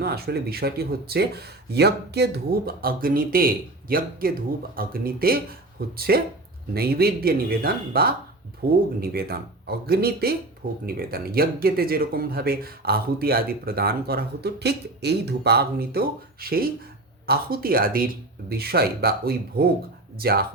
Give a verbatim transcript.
আসলে বিষয়টি হচ্ছে যজ্ঞ ধূপ অগ্নিতে, যজ্ঞ ধূপ অগ্নিতে হচ্ছে নৈবেদ্য নিবেদন বা ভোগ নিবেদন, অগ্নিতে ভোগ নিবেদন। যজ্ঞেতে যেরকমভাবে আহুতি আদি প্রদান করা হতো, ঠিক এই ধূপাগ্নিতেও সেই আহুতি আদির বিষয় বা ওই ভোগ যা